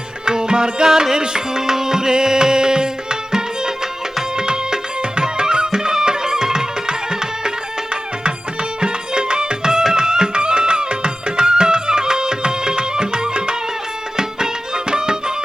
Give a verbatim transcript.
তোমার গানের সুরে